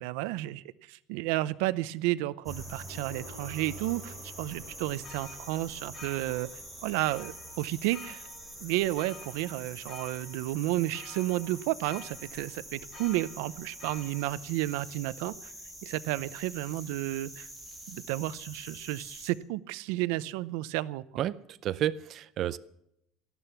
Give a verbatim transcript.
Ben, voilà, j'ai j'ai et alors j'ai pas décidé de encore de partir à l'étranger et tout. Je pense que je vais plutôt rester en France, un peu, heu, voilà, heu, profiter. Mais ouais, courir, heu, genre, heu, de au moins me fixer au moins deux fois, par exemple, ça peut être ça peut être cool, mais par exemple, je sais pas, mi mardi, mardi matin et ça permettrait vraiment de de d'avoir ce ce ce cette oxygénation de mon cerveau, quoi. Ouais, tout à fait. Heu